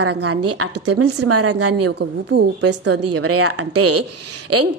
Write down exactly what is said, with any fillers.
రంగాన్ని అటు తమిళ సినిమా రంగాన్ని ఒక ఊపు ఊపేస్తోంది ఎవరయ్యా అంటే యంగ్